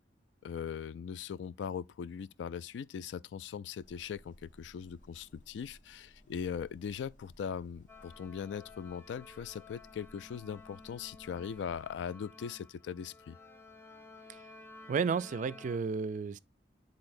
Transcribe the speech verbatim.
heu, ne seront pas reproduites par la suite et ça transforme cet échec en quelque chose de constructif et heu, déjà pour ta, mmh, pour ton bien-être mental, tu vois, ça peut être quelque chose d'important si tu arrives à à adopter cet état d'esprit. Ouais, non, c'est vrai que